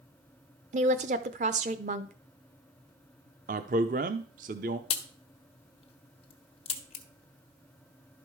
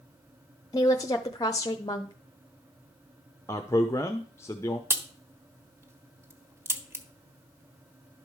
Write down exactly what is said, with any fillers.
And he lifted up the prostrate monk. "Our program?" said the orc.